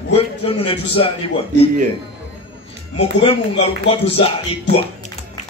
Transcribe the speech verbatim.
bwetyo nno ne tuzaalibwa mukube mu ngalo kuba tuzaaliddwa